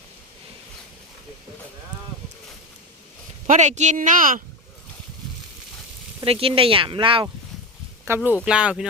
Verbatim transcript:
พอได้กินเนาะพอได้กินได้หยำเล่ากับลูกเล่าพี่น้อง